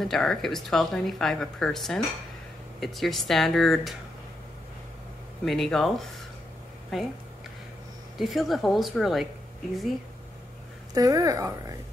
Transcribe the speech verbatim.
the dark. It was twelve ninety-five a person. It's your standard mini golf, right? Do you feel the holes were like easy? They were all right.